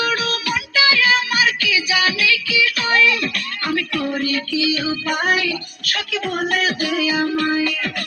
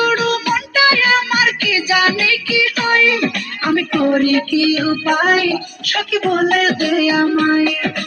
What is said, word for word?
আমি করি কি উপায় সখী বলে দে আমায়।